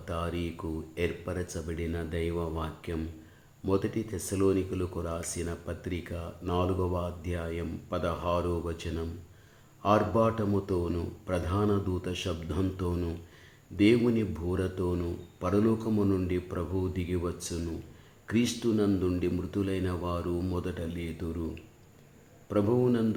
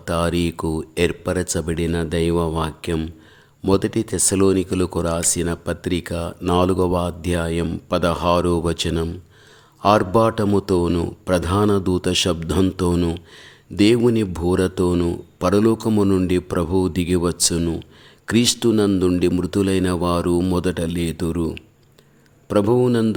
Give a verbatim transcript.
తారీఖు ఏర్పరచబడిన దైవవాక్యం మొదటి తెస్సలోనికులకు రాసిన పత్రిక నాలుగవ అధ్యాయం పదహారో వచనం. ఆర్భాటముతోనూ ప్రధాన దూత శబ్దంతోనూ దేవుని బూరతోనూ పరలోకము నుండి ప్రభువు దిగివచ్చును. క్రీస్తునందుండి మృతులైన వారు మొదట లేతురు. ప్రభువునందు